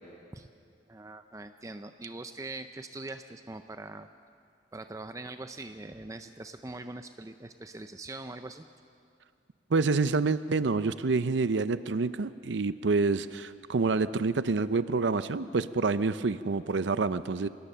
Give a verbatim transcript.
Ah, ah, entiendo. ¿Y vos qué, qué estudiaste como para, para trabajar en algo así? Eh, ¿necesitaste como alguna espe- especialización o algo así? Pues esencialmente no, yo estudié ingeniería electrónica y pues como la electrónica tiene algo de programación, pues por ahí me fui, como por esa rama. Entonces